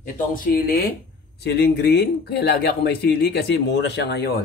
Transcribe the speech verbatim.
Itong sili, siling green. Kaya lagi ako may sili kasi mura siya ngayon.